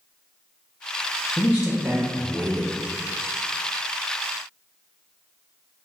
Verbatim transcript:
Can you step back and wait?